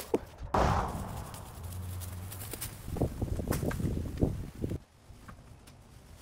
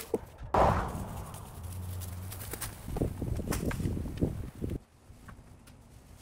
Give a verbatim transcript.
(no speech)